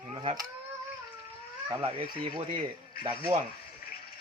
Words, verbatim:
เห็นไหมครับสำหรับ เอฟ ซี ผู้ที่ดักบ่วง